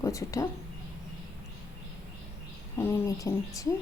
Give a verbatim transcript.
কচুটা আমি মেখে নিচ্ছি।